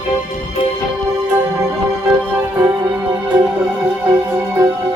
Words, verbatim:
(no speech)